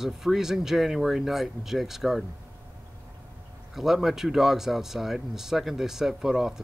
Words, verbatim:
It was a freezing January night in Jake's garden. I let my two dogs outside, and the second they set foot off the